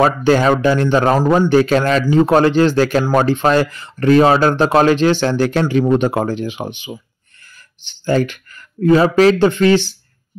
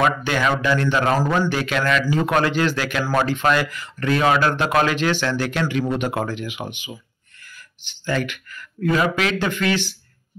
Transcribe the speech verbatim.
what they have done in the round one. They can add new colleges, they can modify, reorder the colleges, and they can remove the colleges also. Right? You have paid the fees.